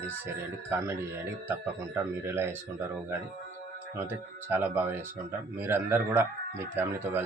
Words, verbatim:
Share చేయండి, comment చేయండి. తప్పకుండా మీరు ఎలా చేసుకుంటారో ఉగాది అయితే చాలా బాగా చేసుకుంటాం. మీరందరూ కూడా మీ ఫ్యామిలీతో కలిసి